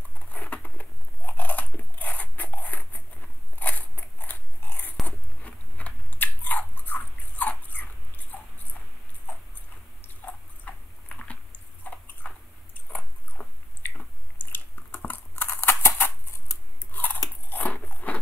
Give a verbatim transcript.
(no speech)